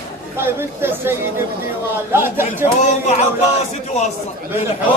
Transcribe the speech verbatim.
طيب انت السيد ابني ولا بالحوم عباس توصل بالحوم.